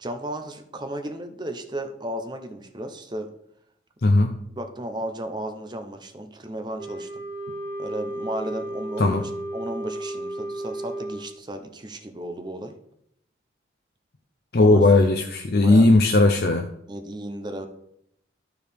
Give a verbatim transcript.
Cam falan saçıp kama girmedi de işte ağzıma girmiş biraz. İşte Hı hı. baktım ağzım, ağzımda cam var işte onu tükürmeye falan çalıştım. Öyle mahalleden Tamam. on on beş kişiydim. Saat, saat, saat de geçti. Saat iki üç gibi oldu bu olay. Ondan Oo, sonra bayağı geçmiş. E, iyi bayağı inmişler aşağıya. evet, iyi indiler abi.